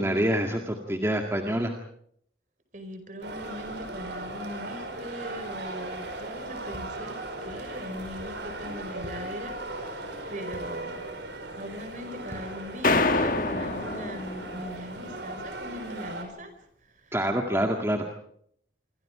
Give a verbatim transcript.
¿Harías esa tortilla española? Eh, probablemente con algún bife o otra especie que en mi bife tengo en la heladera, pero probablemente con algún bife o con alguna milanesa. ¿Sabes comer milanesas? Claro, claro, claro.